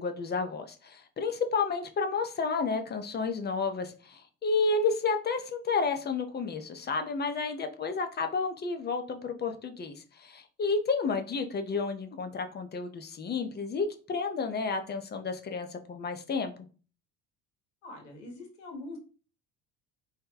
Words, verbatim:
língua dos avós, principalmente para mostrar, né, canções novas. E eles se até se interessam no começo, sabe? Mas aí depois acabam que voltam para o português. E tem uma dica de onde encontrar conteúdo simples e que prendam, né, a atenção das crianças por mais tempo? Olha, existem alguns